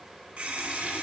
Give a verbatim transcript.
(no speech)